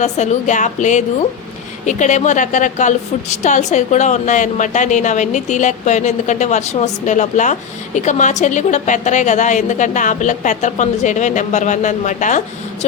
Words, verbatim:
అసలు గ్యాప్ లేదు. ఇక్కడేమో రకరకాల ఫుడ్ స్టాల్స్ అవి కూడా ఉన్నాయన్నమాట. నేను అవన్నీ తీయలేకపోయాను ఎందుకంటే వర్షం వస్తుండే లోపల. ఇక మా చెల్లి కూడా పెత్తరే కదా, ఎందుకంటే ఆ పిల్లకి పెత్తర పనులు చేయడమే నెంబర్ వన్ అనమాట.